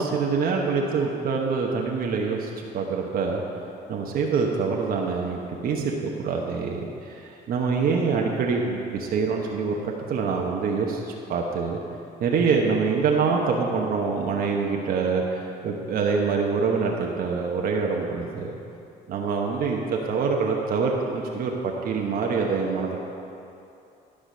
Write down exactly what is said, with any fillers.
சிறிது நேரம் கழித்து உட்கார்ந்து தனிமையில யோசிச்சு பார்க்குறப்ப, நம்ம செய்தது தவறு தானே! இப்படி பேசியிருக்க கூடாதே! நம்ம ஏன் அடிக்கடி இப்படி செய்றோம்ன்னு சொல்லி ஒரு கட்டத்தில நான் வந்து யோசிச்சு பார்த்து, நிறைய நம்ம எங்கெல்லாம் தப்பு பண்றோம், மனைவிகிட்ட, அதே மாரி உறவினர்கிட்ட உரையாடும் பொழுது, நம்ம வந்து இந்த தவறுகள தவிர்க்கணும்னு சொல்லி ஒரு பட்டியல் மாரி அதை என் மனதில